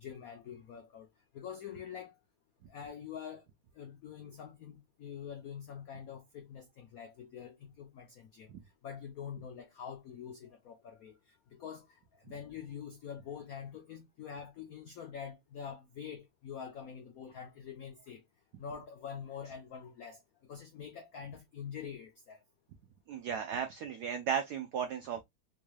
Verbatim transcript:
gym and doing workout, because you need like uh, you are uh, doing some in, you are doing some kind of fitness thing like with your equipments in gym, but you don't know like how to use in a proper way. Because when you use your both hand to is- you have to ensure that the weight you are coming in the both hand, it remains safe, not one more and one less, because it's make a kind of injury itself. Yeah, absolutely, and that's the importance of